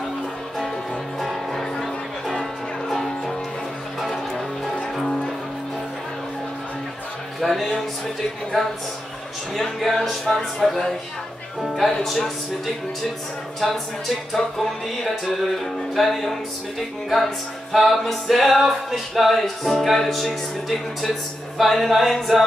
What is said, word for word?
Kleine Jungs mit dicken Guns spielen gern Schwanzvergleich. Geile Chicks mit dicken Tits tanzen TikTok um die Wette. Kleine Jungs mit dicken Guns haben es sehr oft nicht leicht. Geile Chicks mit dicken Tits weinen einsam.